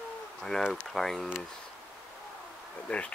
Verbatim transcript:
I know planes, there's